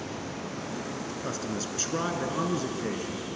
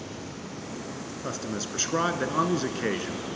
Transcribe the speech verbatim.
Custom is prescribed that on these occasions,